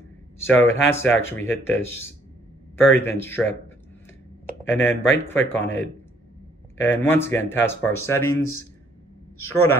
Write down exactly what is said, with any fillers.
So it has to actually hit this very thin strip, and then right click on it. And once again, taskbar settings, scroll down